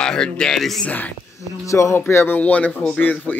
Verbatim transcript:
her daddy's side. So I hope you're having a wonderful, beautiful evening.